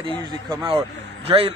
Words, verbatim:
They usually come out. Dre